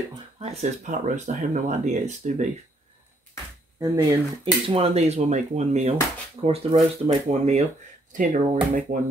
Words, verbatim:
It says pot roast. I have no idea. It's stew beef. And then each one of these will make one meal. Of course, the roast will make one meal. Tenderloin will make one meal.